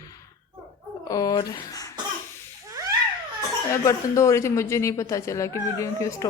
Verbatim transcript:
और मैं बर्तन धो रही थी, मुझे नहीं पता चला कि वीडियो क्यों स्टॉप